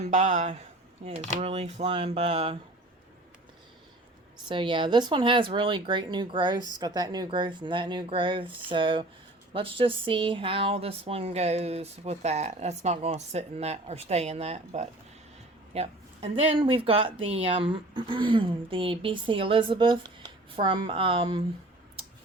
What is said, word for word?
by. It is really flying by. So yeah, this one has really great new growth. It's got that new growth and that new growth. So let's just see how this one goes with that. That's not going to sit in that or stay in that, but yep. And then we've got the um, the B C Elizabeth from um,